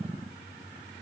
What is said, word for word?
(no speech)